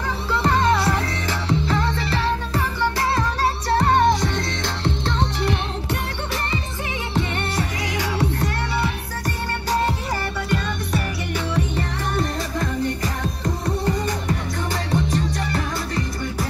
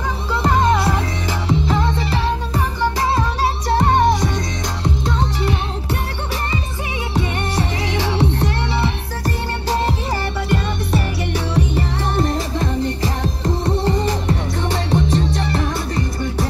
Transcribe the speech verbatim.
(no speech)